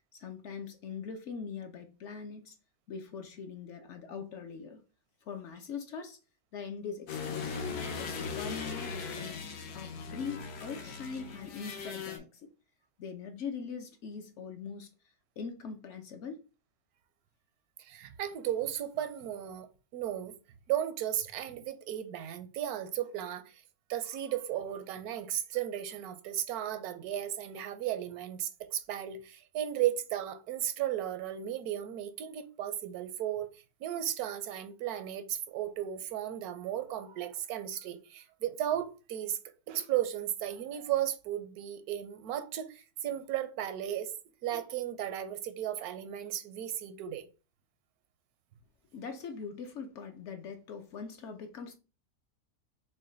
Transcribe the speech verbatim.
sometimes engulfing nearby planets before shedding their oth- outer layer. For massive stars, the end is explosion. Just one more of brief outshine and inside galaxy. The energy released is almost incomprehensible. And those supernovas don't just end with a bang, they also plant the seed for the next generation of the star. The gas and heavy elements expelled enrich the interstellar medium, making it possible for new stars and planets to form the more complex chemistry. Without these explosions, the universe would be a much simpler place, lacking the diversity of elements we see today. That's a beautiful part. The death of one star becomes